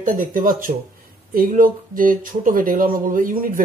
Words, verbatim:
দেখতে পাচ্ছ এগুলো যে ছোট ভেট, এগুলো আমরা বলবো ইউনিট ভেট।